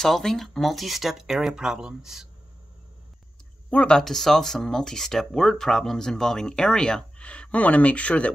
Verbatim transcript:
Solving multi-step area problems. We're about to solve some multi-step word problems involving area. We want to make sure that